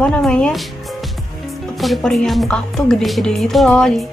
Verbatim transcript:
apa namanya, pori-porinya muka aku tuh gede-gede gitu loh. Jadi